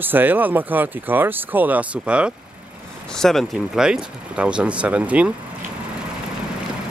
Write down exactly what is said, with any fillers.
Sale at McCarthy Cars, Skoda Superb, seventeen plate, two thousand seventeen.